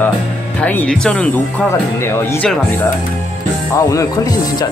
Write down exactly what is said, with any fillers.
아, 다행히 일 절은 녹화가 됐네요. 이 절 갑니다. 아, 오늘 컨디션 진짜